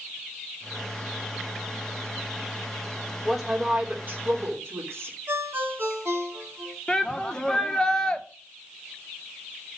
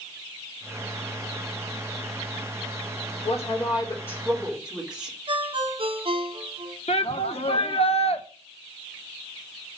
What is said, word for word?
What had I but trouble to explain? Super Spirit!